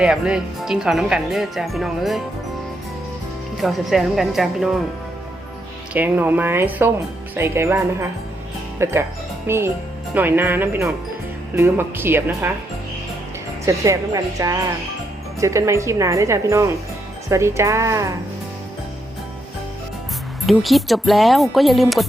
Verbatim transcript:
แซ่บเลยกินข้าวน้ำกันเด้อจ้าพี่น้องเอ้ยกินข้าวแซ่บๆน้ำกันจ้าพี่น้องแกงหน่อไม้ส้มใส่ไก่บ้านนะคะแล้วก็มีหน่อยนาน้ำพี่น้องหรือหมักเขียบนะคะแซ่บๆน้ำกันจ้าเจอกันใหม่คลิปหน้าด้วยจ้าพี่น้องสวัสดีจ้าดูคลิปจบแล้วก็อย่าลืมกด